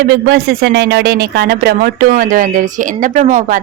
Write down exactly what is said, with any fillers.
Big Boss season நைனோட இன்னைக்கான promo two வந்து வந்துருச்சு. இந்த ப்ரோமோ பார்த்து